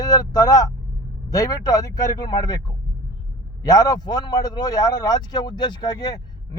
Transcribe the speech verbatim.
ತರ ದಯವಿಟ್ಟು ಅಧಿಕಾರಿಗಳು ಮಾಡಬೇಕು. ಯಾರೋ ಫೋನ್ ಮಾಡಿದ್ರು, ಯಾರೋ ರಾಜಕೀಯ ಉದ್ದೇಶಕ್ಕಾಗಿ